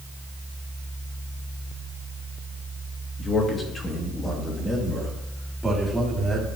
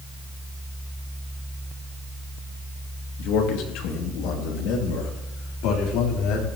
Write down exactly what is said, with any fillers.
York is between London and Edinburgh. But if London and Ed